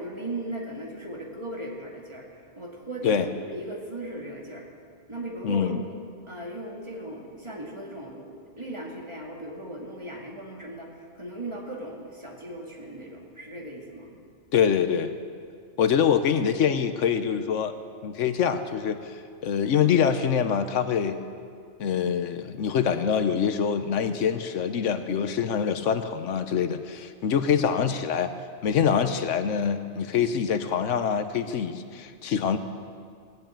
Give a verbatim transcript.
拎那个呢，就是我这胳膊这块儿的劲儿，我托起对，一个姿势这个劲儿。那么比如说我，嗯呃，用这种像你说的这种力量训练，我比如说我弄个哑铃或者弄什么的，可能用到各种小肌肉群那种，是这个意思吗？对对对，我觉得我给你的建议可以，就是说，你可以这样，就是，呃，因为力量训练嘛，它会，呃，你会感觉到有些时候难以坚持啊，力量，比如身上有点酸疼啊之类的，你就可以早上起来，每天早上起来呢，你可以自己在床上啊，可以自己起床